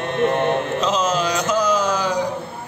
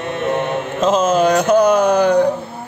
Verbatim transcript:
Ôi ơi.